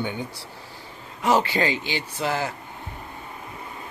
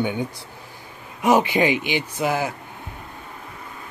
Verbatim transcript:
minutes. Okay, it's uh